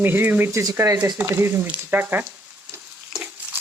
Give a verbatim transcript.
हिरवी मिरचीची करायची असली तर हिरवी मिरची टाका.